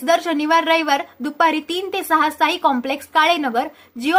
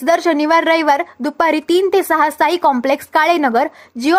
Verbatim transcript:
दर शनिवार रविवार दुपारी तीन ते सहा साई कॉम्प्लेक्स काळेनगर जिओ